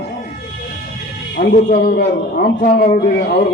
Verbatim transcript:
அன்பு சகோதரர் ஆம்சாங் அவருடைய அவர்கள்